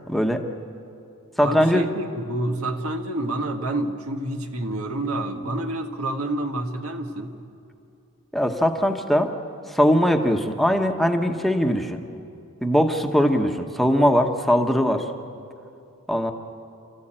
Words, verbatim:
Böyle Abi satrancı şey peki bu satrancın bana ben çünkü hiç bilmiyorum da bana biraz kurallarından bahseder misin? ya satrançta savunma yapıyorsun. Aynı hani bir şey gibi düşün. Bir boks sporu gibi düşün. Savunma var, saldırı var. Ondan